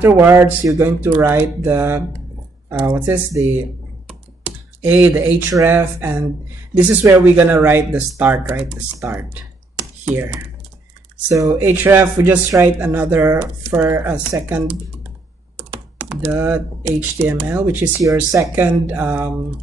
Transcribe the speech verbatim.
Afterwards, you're going to write the uh, what is the A, the href, and this is where we're gonna write the start, right? The start here. So href, we just write another for a second dot html, which is your second um,